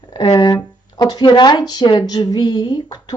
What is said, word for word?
Otwierajcie drzwi, które